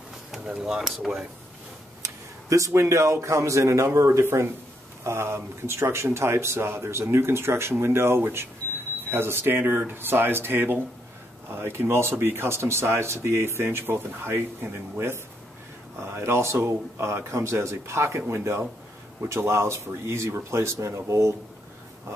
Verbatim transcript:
and then locks away. This window comes in a number of different um, construction types. Uh, there's a new construction window which has a standard size table. Uh, it can also be custom sized to the eighth inch, both in height and in width. Uh, it also uh, comes as a pocket window, which allows for easy replacement of old